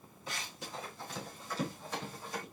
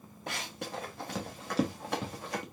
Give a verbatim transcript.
(no speech)